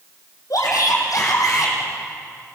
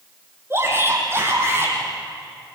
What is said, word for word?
(no speech)